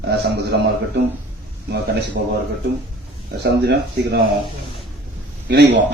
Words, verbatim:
சமுத்திரமா இருக்கட்டும், கணேச பாபா இருக்கட்டும், சமுத்திரம் சீக்கிரம் இணைவோம்.